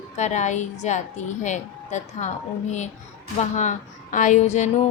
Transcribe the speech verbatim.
कराई जाती है तथा उन्हें वहाँ आयोजनों